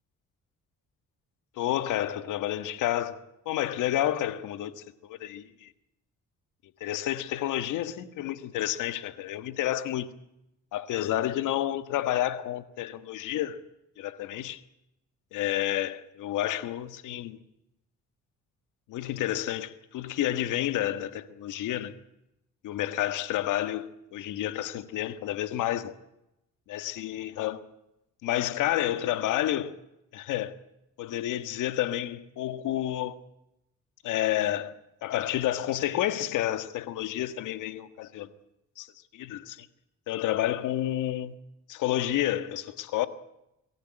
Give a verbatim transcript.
Tô, cara, tô trabalhando de casa. Pô, mas que legal, cara, que mudou de setor aí. Interessante. Tecnologia é sempre muito interessante, né, cara? Eu me interesso muito. Apesar de não trabalhar com tecnologia diretamente, é, eu acho, assim, muito interessante tudo que advém da, da tecnologia, né? E o mercado de trabalho hoje em dia está se ampliando cada vez mais, né? Nesse ramo. Mas, cara, eu trabalho, poderia dizer também um pouco a partir das consequências que as tecnologias também vêm ocasionando em nossas vidas, assim. Então, eu trabalho com psicologia, eu sou psicólogo,